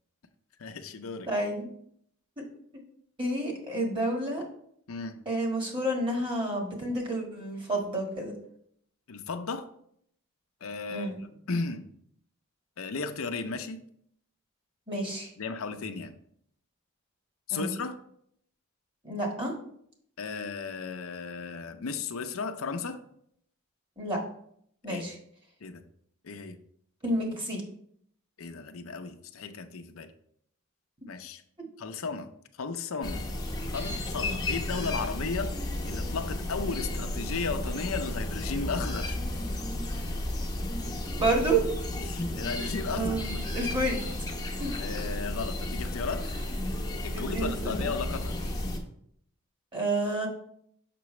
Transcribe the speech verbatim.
ماشي دورك. طيب، ايه الدولة مم. آه، مشهورة انها بتنتج الفضة وكده؟ الفضة. آه... مم. آه، ليه اختيارين ماشي. ماشي. ليه محاولتين يعني. سويسرا. مم. لا. آه... مش سويسرا، فرنسا. لا. ايه. ماشي. ايه ده. ايه هي. المكسيك. ايه ده غريبة قوي، مستحيل كانت تيجي في بالي. ماشي خلصانة خلصانة. خلصانة. ايه الدولة العربية اللي اطلقت أول استراتيجية وطنية للهيدروجين الأخضر؟ برضو. الهيدروجين الأخضر. الكويت. آه غلط، اديك اختيارات. الكويت ولا السعودية ولا قطر؟ آه